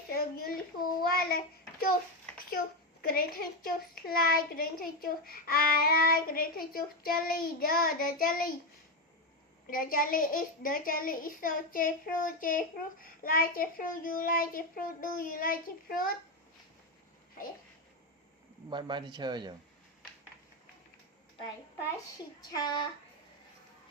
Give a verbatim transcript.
So beautiful wallet. Choose, choose. Green tea juice, like green tea juice. I like green tea juice jelly. The the jelly, the jelly is the jelly is so jackfruit, jackfruit. Like jackfruit, you like jackfruit. Do you like jackfruit? Bye bye teacher. Bye bye teacher.